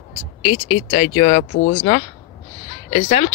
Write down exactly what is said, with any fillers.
itt, itt egy uh, pózna. Ez nem